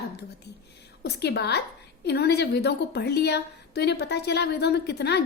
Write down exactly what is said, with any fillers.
अद्वती। उसके बाद इन्होंने जब वेदों को पढ़ लिया तो इन्हें पता चला वेदों में कितना